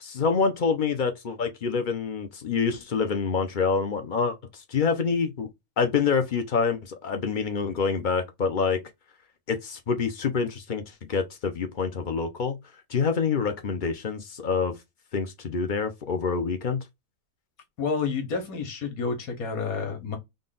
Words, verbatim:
Someone told me that like you live in you used to live in Montreal and whatnot. Do you have any? I've been there a few times. I've been meaning on going back, but like it's would be super interesting to get the viewpoint of a local. Do you have any recommendations of things to do there for over a weekend? Well, you definitely should go check out uh, Mo-